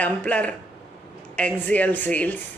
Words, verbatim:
Templar axial seals